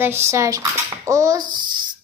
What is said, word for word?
arkadaşlar. O